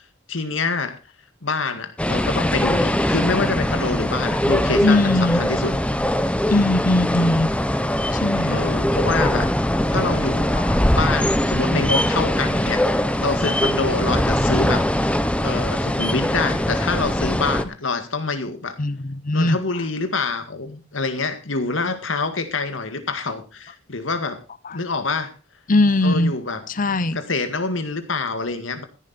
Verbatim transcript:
ทีเนี้ยบ้านอะก็ต้องไปดูหรือไม่ว่าจะเป็นคอนโดหรือบ้านโลเคชันมันสำคัญที่สุดอืมๆๆใช่เพราะว่าแบบถ้าเราดูบ้านสมมุติในงบเท่ากันอย่างเงี้ยเราซื้อคอนโดเราอาจจะซื้อแบบเอ่อสุขุมวิทได้แต่ถ้าเราซื้อบ้านอะเราอาจจะต้องมาอยู่แบบอืนนทมบุรีหรือเปล่าอะไรเงี้ยอยู่ลาดพร้าวไกลๆหน่อยหรือเปล่าหรือว่าแบบนึกออกเปล่าอืมเอออยู่แบบใช่เกษตรนวมินทร์หรือเปล่าอะไรอย่างเงี้ยแบบ